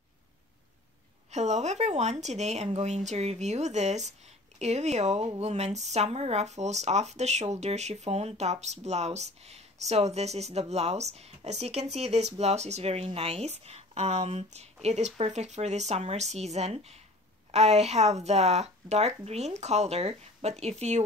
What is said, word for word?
Hello everyone, today I'm going to review this Uveo Women's Summer Ruffles off-the-shoulder chiffon tops blouse. So this is the blouse. As you can see, this blouse is very nice. Um, it is perfect for the summer season. I have the dark green color, but if you